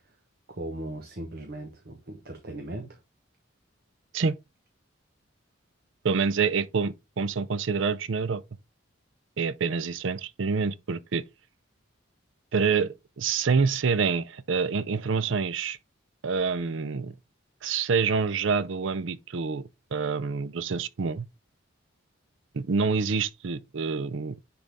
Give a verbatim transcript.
como simplesmente um entretenimento. Sim, pelo menos é, é como, como são considerados na Europa. É apenas isso o entretenimento, porque para, sem serem eh, in- informações ahm, que sejam já do âmbito ahm, do senso comum, não existe ahm,